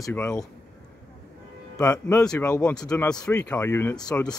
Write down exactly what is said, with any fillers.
Merseyrail. But Merseyrail wanted them as three car units, so the